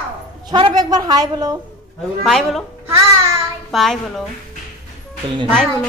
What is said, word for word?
सौरभ एक बार हाय बोलो, बाय बोलो, हाय बाय बोलो, बाय बोलो।